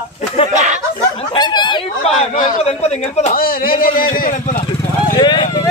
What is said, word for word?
Ay, pa, no, el poder, el poder, el poder.